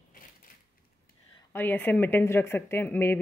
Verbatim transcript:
और ये ऐसे मिटन्स रख सकते हैं। मेरे